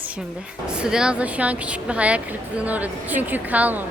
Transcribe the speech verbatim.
Şimdi. Sudenaz da şu an küçük bir hayal kırıklığına uğradık. Çünkü kalmamış.